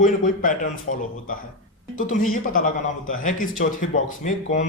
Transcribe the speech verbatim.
कोई ना कोई पैटर्न फॉलो होता है। तो तुम्हें ये पता लगाना होता है कि इस चौथे बॉक्स में कौन